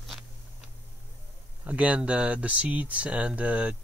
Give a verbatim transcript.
Again, the the seats and the